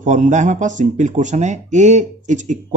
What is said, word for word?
formula है हमारे पास, simple question है, ए इज इक्वल